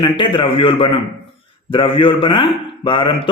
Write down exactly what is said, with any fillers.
అంటే ద్రవ్యోల్బణం. ద్రవ్యోల్బణ భారంతో